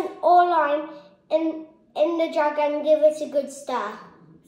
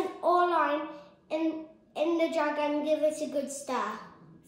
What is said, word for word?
or lime in, in the jug and give it a good stir.